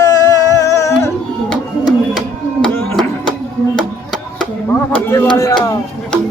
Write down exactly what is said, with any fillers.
ਮਾਂ ਫੱਕੇ ਵਾਲਿਆ